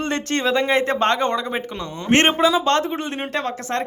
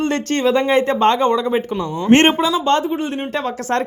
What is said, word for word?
తెచ్చి ఈ విధంగా అయితే బాగా ఉడకబెట్టుకున్నాము. మీరు ఎప్పుడైనా బాతుగుడ్లు తిని ఉంటే ఒక్కసారి